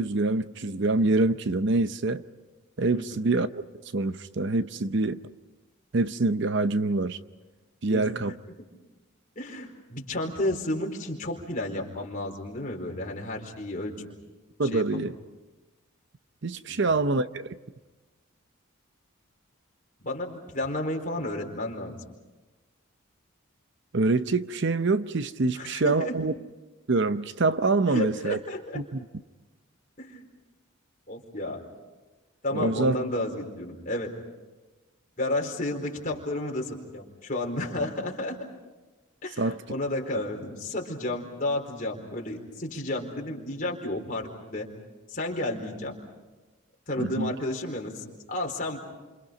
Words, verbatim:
yüz gram, üç yüz gram, yarım kilo neyse hepsi bir adet sonuçta. Hepsi bir hepsinin bir hacmi var. Bir yer kap. Bir çantaya sığmak için çok plan yapmam lazım değil mi böyle? Hani her şeyi ölçüp Bu şey kadar yapamam. iyi. Hiçbir şey almana gerek yok. Bana planlamayı falan öğretmen lazım. Öğretecek bir şeyim yok ki işte hiçbir şey almama diyorum. Kitap alma mesela. Of ya. O Tamam yüzden ondan da vazgeçiyorum. Evet. Garaj sale'da kitaplarımı da satacağım şu anda. sat git. Ona da karar verdim. Satacağım, dağıtacağım, öyle seçeceğim. Dedim diyeceğim ki o partide sen gel diyeceğim. Hı Tanıdığım hı. arkadaşım yalnız. Al sen